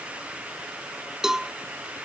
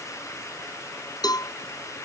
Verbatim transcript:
(no speech)